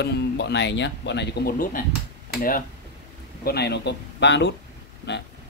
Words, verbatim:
bọn này nhá, bọn này chỉ có một nút này, anh thấy không? Con này nó có ba nút. Đấy.